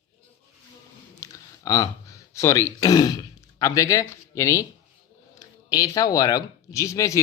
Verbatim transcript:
हाँ सॉरी, अब देखें यानी ऐसा वर्ब जिसमें